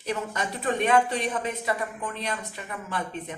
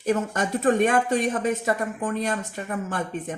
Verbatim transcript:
এবং দুটো লেয়ার তৈরি হবে স্ট্রাটাম কোর্নিয়াম স্ট্রাটাম মালপিজিয়াম।